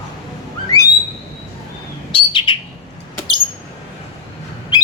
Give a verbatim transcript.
(no speech)